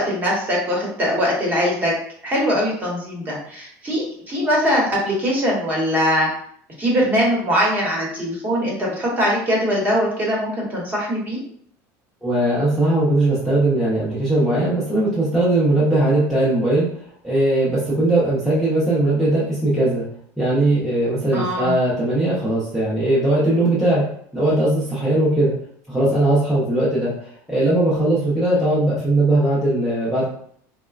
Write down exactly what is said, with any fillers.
لنفسك، واخد وقت لعيلتك، حلو أوي التنظيم ده. في في مثلًا application والّا في برنامج معيّن على التليفون أنت بتحط عليه الجدول دوّة كده ممكن تنصحني بيه؟ وأنا الصراحة ما كنتش باستخدم يعني application معيّن، بس أنا كنت باستخدم المنبه عادي بتاع الموبايل، آآ بس كنت بابقى مسجل مثلًا المنبه ده باسم كذا، يعني آآ مثلًا آه. الساعة تمانية خلاص يعني إيه ده وقت النوم بتاعي، ده وقت قصدي الصحيان وكده، فخلاص أنا هاصحى في الوقت ده، آآ لمّا باخلّص وكده طبعًا باقفل المنبه بعد ال بعد